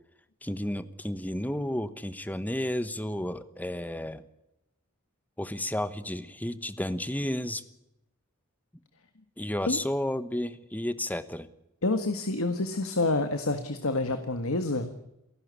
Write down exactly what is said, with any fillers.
King Nu, King Nu, Kenshionezo, é, Oficial Hit, Hit Dandiz, E- Yoasobi e etcétera. Eu não sei se, eu não sei se essa, essa artista ela é japonesa,